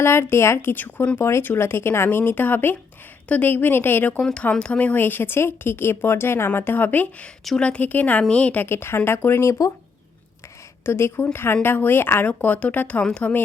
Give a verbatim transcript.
Colour দেওয়ার কিছুক্ষণ পরে চুলা থেকে নামিয়ে নিতে হবে। তো দেখবেন এটা এরকম থমথমে হয়ে এসেছে, ঠিক এ পর্যায়ে নামাতে হবে। চুলা থেকে নামিয়ে এটাকে ঠান্ডা করে নেব। তো দেখুন ঠান্ডা হয়ে আরও কতটা থমথমে